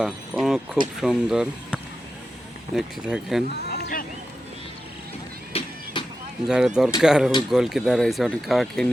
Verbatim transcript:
খুব সুন্দর দেখতে থাকেন। যারা দরকার গোলকি দাঁড়াইছে অনেক কাকে